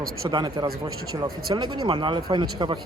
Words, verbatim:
sprzedane teraz właściciela oficjalnego nie ma, no ale fajna, ciekawa